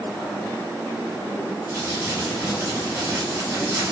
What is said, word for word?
(no speech)